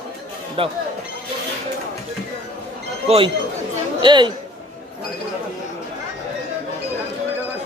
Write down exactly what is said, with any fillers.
দাও কই এই